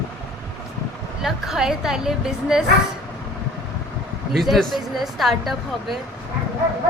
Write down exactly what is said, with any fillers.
লক্ষ্যে তাহলে business business startup হবে।